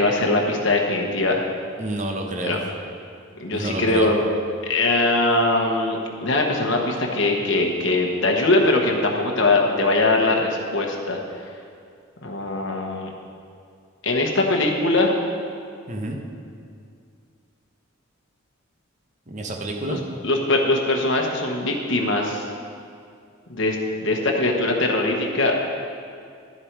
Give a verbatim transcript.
va a ser la pista definitiva. No lo creo. Pero yo no sí creo. creo. Eh, déjame pensar una pista que, que, que te ayude, pero que tampoco te, va, te vaya a dar la respuesta. Uh, en esta película. Uh-huh. ¿En esa película? Los, los, los personajes que son víctimas de, de esta criatura terrorífica